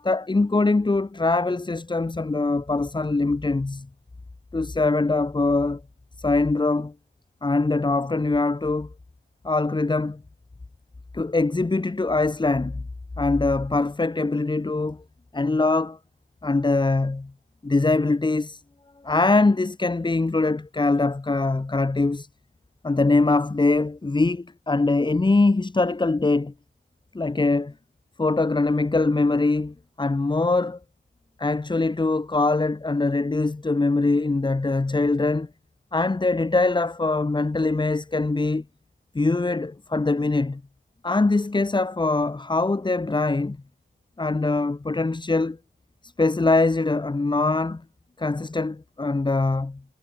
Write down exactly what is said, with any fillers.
The encoding to travel systems and uh, personal limitants to seven of uh, syndrome, and that often you have to algorithm to exhibit it to Iceland and uh, perfect ability to unlock and uh, disabilities, and this can be included called of ca- collectives and the name of day, week, and uh, any historical date like a photogrammical memory, and more actually to call it and reduced memory in that uh, children, and the detail of uh, mental image can be viewed for the minute, and this case of uh, how the brain and uh, potential specialized uh, non consistent and uh,